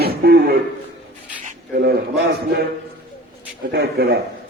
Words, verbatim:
Hamas ने attack करा।